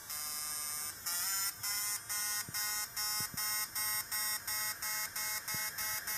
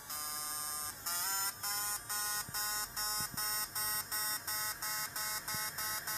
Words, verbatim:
(no speech)